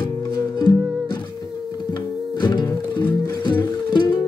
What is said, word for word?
(no speech)